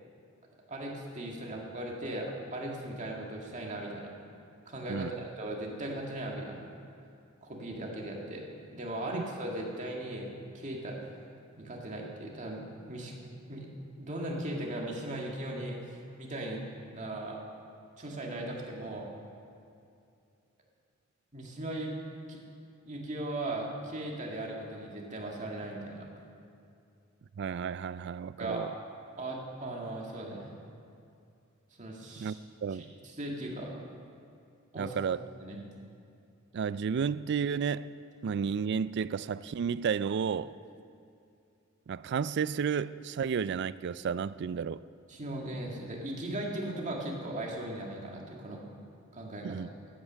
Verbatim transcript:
アレックスっていう人に憧れて、アレックスみたいなことをしたいなみたいな考え方だと絶対勝てないわけだ。コピーだけでやって。でもアレックスは絶対にケイタに勝てないっていう、多分ミシどんなにケイタが三島由紀夫にみたいな調査になりたくても、三島由紀夫はケイタであることに絶対勝られないみたいな。はいはいはいはい、わかる。が、あ、あの、そうだね。その、なんか、し姿勢っていうか、大阪だから、だね。だから自分っていうね、まあ、人間っていうか作品みたいのを、まあ、完成する作業じゃないけどさ、なんて言うんだろう。表現する。生きがいって言葉は結構相性いいんじゃないかなっていう、この考えう。方。